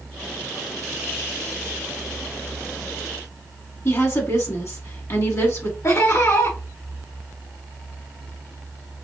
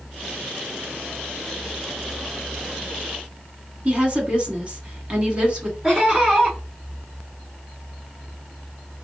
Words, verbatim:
He has a business and he lives with